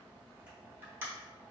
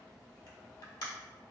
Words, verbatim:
(no speech)